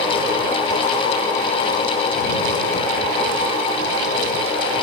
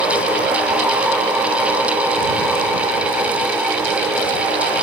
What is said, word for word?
(no speech)